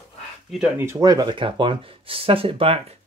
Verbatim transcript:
you don't need to worry about the cap iron. Set it back